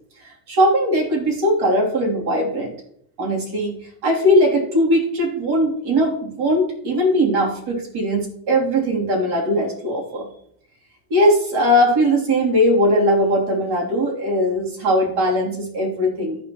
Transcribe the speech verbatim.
Shopping day could be so colorful and vibrant. Honestly, I feel like a two-week trip won't, you know, won't even be enough to experience everything Tamil Nadu has to offer. Yes, uh, I feel the same way. What I love about Tamil Nadu is how it balances everything.